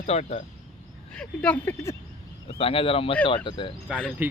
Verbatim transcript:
वाटतं सांगा जरा मस्त वाटतं ते चालेल ठीक